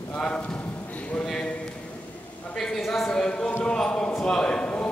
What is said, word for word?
A pekne zase len kontrola v tom svale.